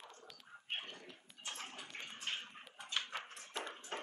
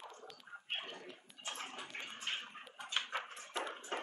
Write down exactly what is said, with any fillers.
(no speech)